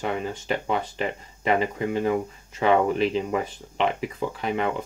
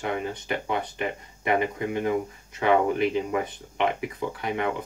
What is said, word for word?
showing us step by step down the criminal trail leading west. Like Bigfoot came out of